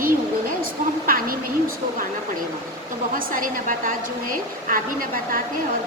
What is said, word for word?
नहीं उगेगा, उसको हम पानी में ही उसको उगाना पड़ेगा। तो बहुत सारे नबातात जो है आबी नबातात हैं और